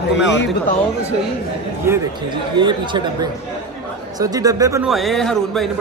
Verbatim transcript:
तो मैं और बताओ तो सही, ये देखें जी, ये पीछे डब्बे सर जी, डब्बे बनवाए हैं हारून भाई ने।